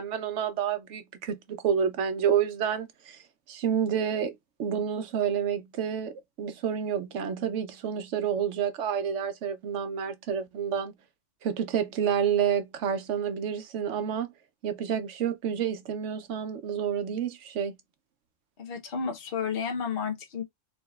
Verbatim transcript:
rağmen ona daha büyük bir kötülük olur bence. O yüzden şimdi bunu söylemekte bir sorun yok yani. Tabii ki sonuçları olacak. Aileler tarafından, Mert tarafından kötü tepkilerle karşılanabilirsin ama yapacak bir şey yok. Gülce, istemiyorsan zorla değil hiçbir şey. Evet ama söyleyemem artık.